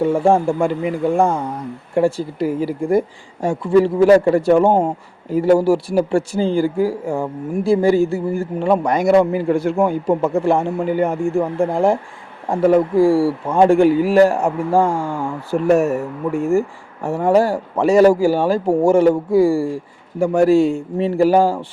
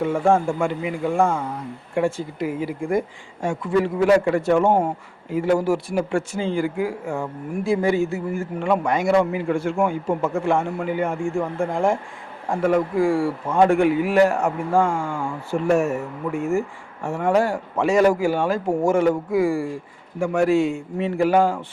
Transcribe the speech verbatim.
நாட்களில் தான் இந்த மாதிரி மீன்கள்லாம் கிடச்சிக்கிட்டு இருக்குது. குவில் குவிலாக கிடைச்சாலும் இதில் வந்து ஒரு சின்ன பிரச்சனையும் இருக்குது. முந்தைய மாரி இது இதுக்கு முன்னெல்லாம் பயங்கரமாக மீன் கிடச்சிருக்கும். இப்போ பக்கத்தில் அனுமனிலையும் அது இது வந்தனால அந்தளவுக்கு பாடுகள் இல்லை அப்படின்னு தான் சொல்ல முடியுது. அதனால் பழைய அளவுக்கு இல்லைனாலும் இப்போ ஓரளவுக்கு இந்த மாதிரி மீன்கள்லாம்